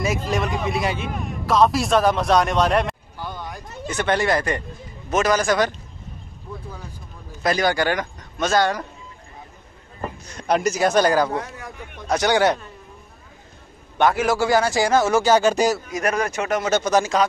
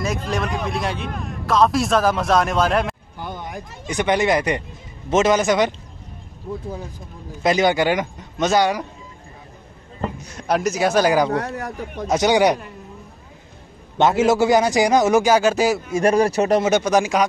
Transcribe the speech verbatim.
Next level की feeling आएगी, काफी ज्यादा मजा आने वाला है। इससे पहले भी आए थे बोट वाला सफर, बोट वाला सफर पहली बार कर रहे हैं ना, मजा आ रहा है ना। आंटी जी कैसा लग रहा है आपको? अच्छा लग रहा है? बाकी लोग को भी आना चाहिए ना। वो लोग क्या करते हैं इधर उधर छोटा मोटा पता नहीं कहाँ